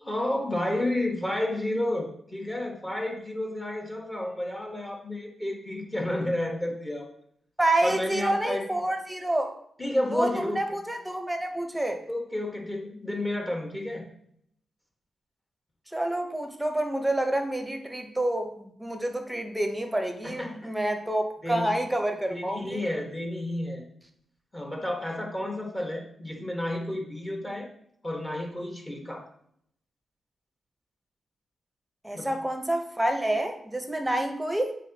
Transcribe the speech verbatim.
आओ भाई, five zero. ठीक है, फाइव जीरो से आगे चल रहा हूँ। मजाल है आपने एक ही क्या नाम है ऐड कर दिया। और फाइव मैंने जीरो आपका नहीं, एक। Four zero. ठीक है, फोर दो जीरो तुमने ओके। पूछे, दो मैंने पूछे। ओके ओके, ठीक दिन मेरा टर्न, ठीक है। चलो पूछ लो, पर मुझे लग रहा है मेरी ट्रीट तो, मुझे तो ट्रीट देनी ही पड़ेगी। मैं तो अब देनी कहाँ ही कवर कर देनी ही पाऊंगी। है, देनी ही है। हाँ बताओ, ऐसा कौन सा फल है जिसमें ना ही कोई बीज होता है और ना ही कोई छिलका। ऐसा बताओ। कौन सा फल है जिसमें ना ही कोई